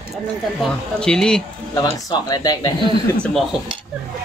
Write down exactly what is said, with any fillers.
ชิลลี่ระวังซอกอะไรแดกได้ขึ้นสมอง